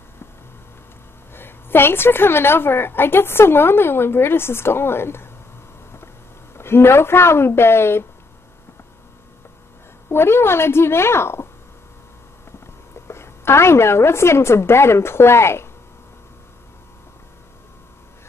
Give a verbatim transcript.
Thanks for coming over. I get so lonely when Brutus is gone. No problem, babe. What do you want to do now? I know. Let's get into bed and play.